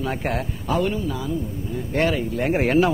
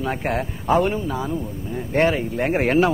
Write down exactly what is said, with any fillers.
அவனும் நானும் ஒண்ணு வேற இல்லைங்கிற எண்ணம்